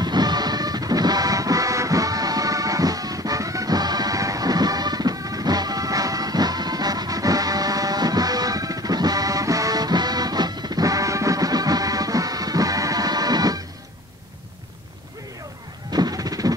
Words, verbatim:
(no speech)